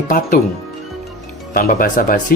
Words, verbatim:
patung. Tanpa basa-basi,